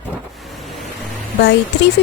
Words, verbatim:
by three